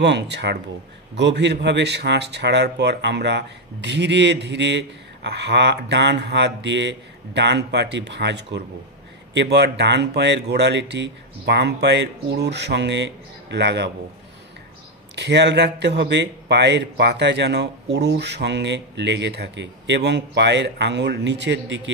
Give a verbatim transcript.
এবং ছাড়ব। গভীরভাবে শ্বাস ছাড়ার পর আমরা ধীরে ধীরে হা ডান হাত দিয়ে ডান পাটি ভাঁজ করব। এবার ডান পায়ের গোড়ালিটি বাম পায়ের উড়ুর সঙ্গে লাগাবো। খেয়াল রাখতে হবে পায়ের পাতা যেন উড়ুর সঙ্গে লেগে থাকে এবং পায়ের আঙুল নিচের দিকে